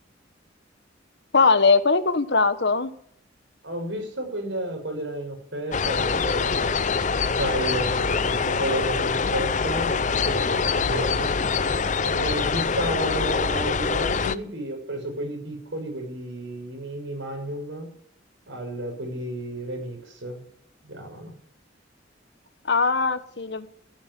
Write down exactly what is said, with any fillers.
Quale? Quale hai comprato? Ho visto quelli, quali erano in offerta, tipo, sai, quello che sono in offerta, e distavano di vari tipi. Ho preso quelli piccoli, quelli i mini magnum, al, quelli remix, si chiamano. Ah, sì, li ho